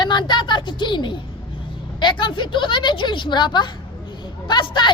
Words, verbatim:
Mandat argentini. E kanë fitu dhe me gjysh mrapa. Pastaj